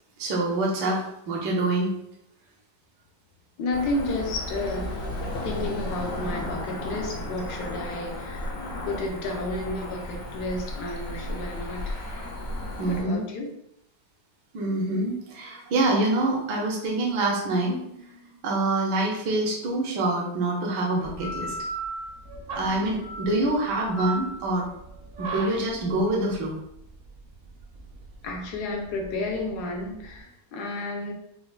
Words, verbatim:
So what's up? What you're doing? Nothing, just uh, thinking about my bucket list. What should I put it down in my bucket list and what should I not? What about Mm-hmm. you? Mm-hmm. Yeah, you know, I was thinking last night, uh, life feels too short not to have a bucket list. I mean, do you have one or do you just go with the flow? Actually, I'm preparing one and